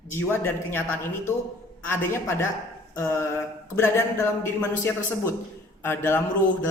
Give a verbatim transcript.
jiwa dan kenyataan ini tuh adanya pada uh, keberadaan dalam diri manusia tersebut, uh, dalam ruh,